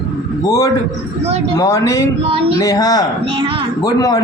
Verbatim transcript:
Good morning Neha. Good morning.